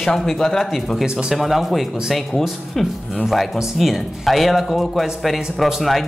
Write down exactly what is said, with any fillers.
deixar um currículo atrativo, porque se você mandar um currículo sem curso, não vai conseguir, né? Aí ela colocou a experiência profissional